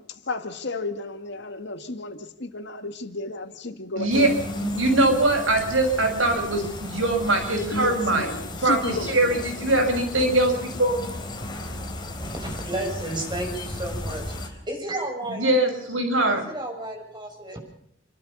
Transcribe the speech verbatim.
Prophet Sherry down there. I don't know if she wanted to speak or not. If she did, she can go ahead. Yeah, you know what? I just, I thought it was your mic. It's her mic. Prophet Sherry, did you have anything else before? Blessings. Thank you so much. Is it all right? Yes, sweetheart. Is it all right, Apostle,